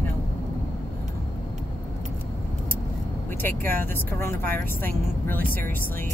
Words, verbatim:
you know, we take uh, this coronavirus thing really seriously.